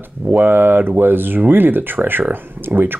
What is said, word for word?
What was really the treasure, which